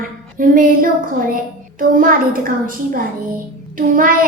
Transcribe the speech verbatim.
မမေလို့ခေါ်တဲ့တိုမလေးတစ်ကောင်ရှိပါတယ်။သူမရဲ့